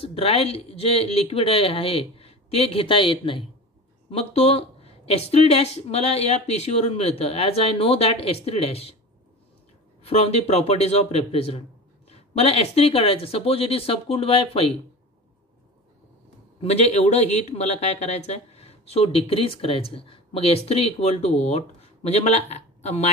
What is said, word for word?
Dry जे liquid आहे ते घेता येत नाही. मग तो एस थ्री डॅश मला या पेशीवरून मिळतं. As I know that S three dash from the properties of refrigerant. मला एस थ्री काढायचं. Suppose it is सबकूल्ड by five, म्हणजे एवढं हीट मला काय करायचं आहे, सो डिक्रीज करायचं. मग S three equal to what, म्हणजे मला